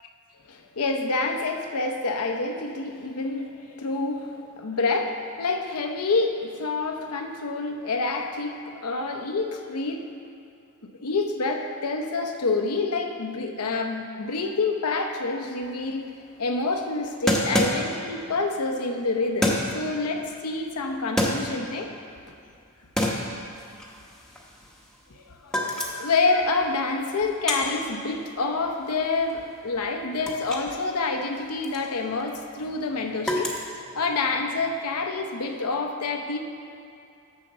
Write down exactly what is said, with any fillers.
Yes, dance express the identity even through breath, like heavy, soft, controlled, erratic. Uh, each breath, each breath tells a story. Like bre- um, breathing patterns reveal emotional state, identity pulses in the rhythm. So let's see some conclusion thing. Where a dancer carries bit of their life, there's also the identity that emerges through the mentorship. A dancer carries bit of their deep